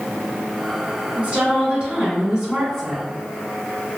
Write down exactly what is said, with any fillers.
It's done all the time in the smart set.